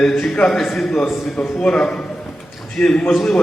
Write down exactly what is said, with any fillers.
Чекати світло світлофора, чи можливо